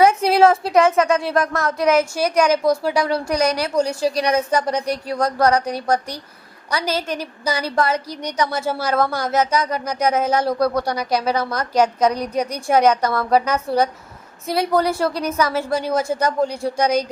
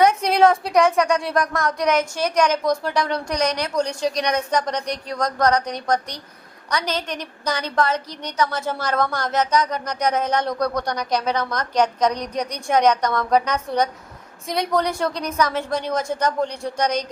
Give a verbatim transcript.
Civil hospital સતત વિભાગમાં આવતી રહે છે ત્યારે પોસ્ટમોર્ટમ રૂમથી લઈને પોલીસ ચોકીના રસ્તા પર એક યુવક દ્વારા તેની પતિ અને તેની નાની બાળકીને તમાચા મારવામાં આવ્યા હતા. ઘટના ત્યાં રહેલા લોકોએ પોતાના કેમેરામાં કેદ કરી લીધી હતી. જ્યારે આ તમામ ઘટના સુરત સિવિલ પોલીસ ચોકીની સામે જ બની હોવા છતાં પોલીસ જોતા રહી.